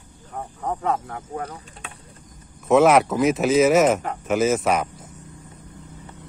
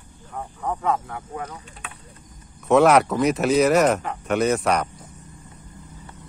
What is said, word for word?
เขาปรับหนากลัวเนาะโคราชก็มีทะเลเด้อทะเลสาบ